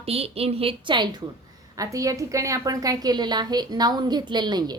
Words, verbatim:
T in his childhood. आता या ठिकाणी आपण काय केलेलं आहे, नाऊन घेतलेलं नाहीये.